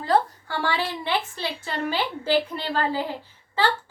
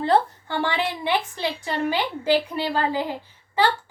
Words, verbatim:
हम लोग हमारे नेक्स्ट लेक्चर में देखने वाले हैं। तब